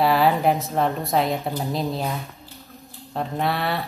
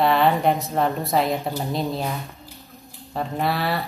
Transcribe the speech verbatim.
dan selalu saya temenin ya, karena